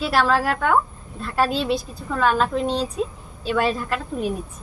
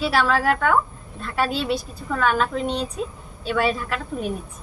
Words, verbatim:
কামরাঙ্গাটাও ঢাকা দিয়ে বেশ কিছুক্ষণ রান্না করে নিয়েছি। এবারে ঢাকাটা তুলে নিচ্ছি।